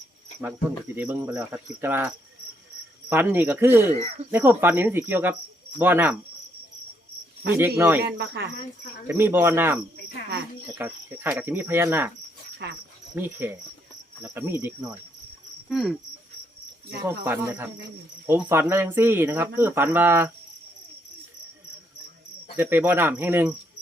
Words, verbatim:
บางคนก็สิได้เบิ่งไปแล้วครับคิดว่าฝันนี่ก็คือในความฝันนี่มันสิเกี่ยวกับบ่อน้ำมีเด็กน้อยจะมีบ่อน้ำแล้วก็คล้ายๆกับที่มีพญานาคมีแขกแล้วก็มีเด็กน้อยในความฝันนะครับผมฝันว่าจังซี่นะครับคือฝันว่าจะไปบ่อน้ำแห่งหนึ่ง